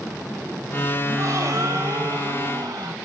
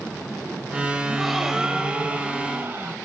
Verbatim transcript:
(no speech)